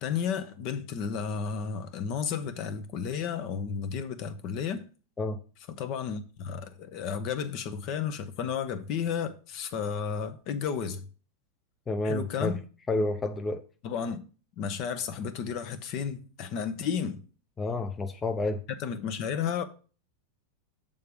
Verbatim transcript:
تانية بنت ال- الناظر بتاع الكلية أو المدير بتاع الكلية. اه. فطبعا آه، أعجبت بشاروخان وشاروخان أعجب بيها فاتجوزوا. حلو تمام، حلو الكلام. حلو لحد دلوقتي. طبعا مشاعر صاحبته دي راحت فين؟ احنا انتيم. اه، احنا اصحاب عادي. كتمت مشاعرها